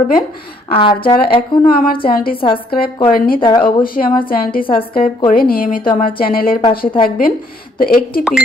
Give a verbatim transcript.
করবেন। আর যারা এখনও আমার চ্যানেলটি সাবস্ক্রাইব করেননি তারা অবশ্যই আমার চ্যানেলটি সাবস্ক্রাইব করে নিয়মিত আমার চ্যানেলের পাশে থাকবেন। তো একটি